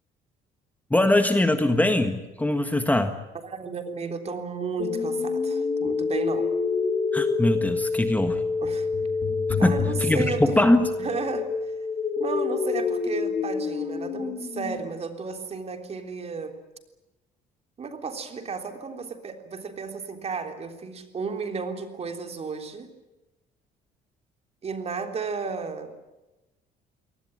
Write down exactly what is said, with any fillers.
Boa noite, Nina. Tudo bem? Como você está? Ai, meu amigo, eu tô muito cansada. Tô muito bem, não. Meu Deus, o que que houve? Ah, não Fiquei sei, eu tô. preocupado. Não, não sei, é porque, tadinho, não é nada muito sério, mas eu tô assim naquele. Como é que eu posso explicar? Sabe quando você, pe- você pensa assim, cara, eu fiz um milhão de coisas hoje e nada.